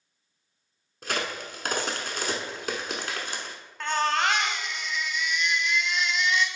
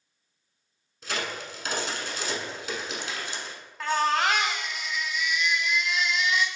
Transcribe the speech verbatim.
(no speech)